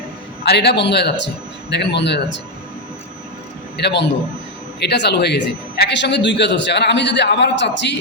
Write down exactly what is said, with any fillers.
আর এটা বন্ধ হয়ে যাচ্ছে, দেখেন বন্ধ হয়ে যাচ্ছে, এটা বন্ধ, এটা চালু হয়ে গেছে। একের সঙ্গে দুই কাজ হচ্ছে। কারণ আমি যদি আবার চাচ্ছি